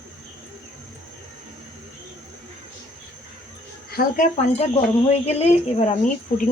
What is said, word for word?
হালকা পানিটা গরম হয়ে গেলে এবার আমি ফুটিং